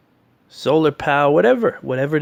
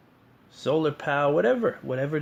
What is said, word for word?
solar power, whatever, whatever